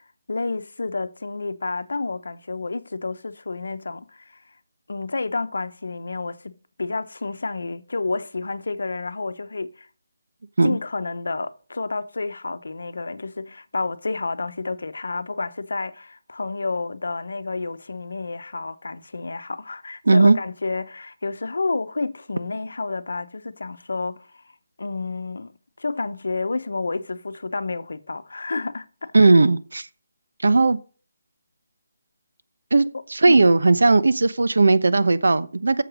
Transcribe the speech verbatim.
类似的经历吧，但我感觉我一直都是处于那种，嗯，在一段关系里面，我是比较倾向于就我喜欢这个人，然后我就会尽嗯可能的做到最好给那个人，就是把我最好的东西都给他，不管是在朋友的那个友情里面也好，感情也好，所以我嗯哼感觉有时候会挺内耗的吧，就是讲说，嗯，就感觉为什么我一直付出但没有回报。嗯，然后呃会有很像一直付出没得到回报，那个